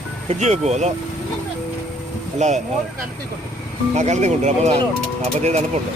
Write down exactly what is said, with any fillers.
Fridge വെക്കുമോ അതോ അല്ല ആ കലത്തി കൊണ്ടുവരും അപ്പോൾ അപ്പോഴത്തേക്ക് തണുപ്പുണ്ട്.